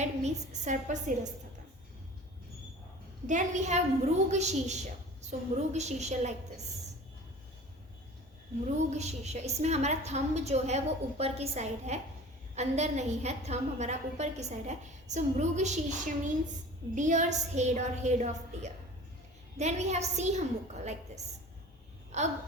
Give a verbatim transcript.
That means Sarpasirastha. Then we have Mrugashisha. So Mrugashisha like this. Mrugashisha. इसमें हमारा thumb जो है वो ऊपर की साइड है, अंदर नहीं है. थंब हमारा ऊपर की साइड है. So Mrugashisha means deer's head or head of deer. Then we have Sinhamukha like this. अब